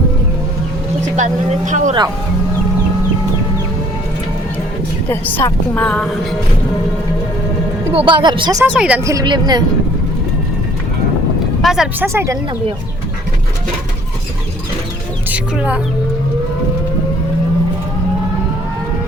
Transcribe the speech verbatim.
กูจะไปในเท่าเราแต่สักมาที่บอกบ้านแบบซ่าๆใส่ดันเทลิบเล็บเนี่ยบ้านแบบซ่าใส่ดันหนังเดียวชิคุระ